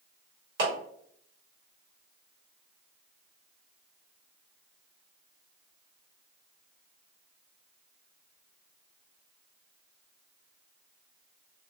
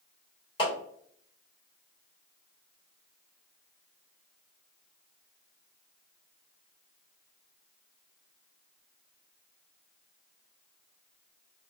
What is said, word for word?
(no speech)